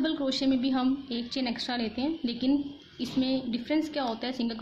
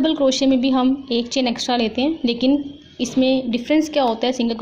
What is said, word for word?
double crochet में भी हम एक चेन एक्स्ट्रा लेते हैं, लेकिन इसमें डिफरेंस क्या होता है सिंगल